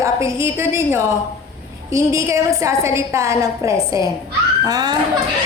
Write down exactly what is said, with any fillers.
apelyido ninyo, hindi kayo magsasalita ng present. Ha?